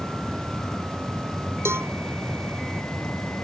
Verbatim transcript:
(no speech)